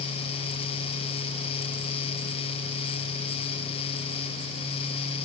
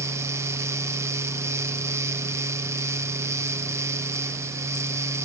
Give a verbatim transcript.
(no speech)